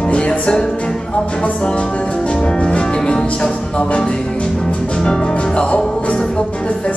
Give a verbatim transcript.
Jag söker ambassader i min kjøtten av en ding. Jeg holder så flott det